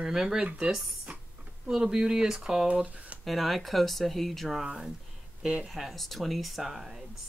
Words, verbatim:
Remember, this little beauty is called an icosahedron. It has twenty sides.